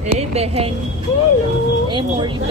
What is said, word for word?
Eh, behen. Hello. Eh, Mori